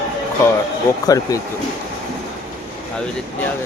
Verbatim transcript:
ગોખર પીતું આવી રીતે આવે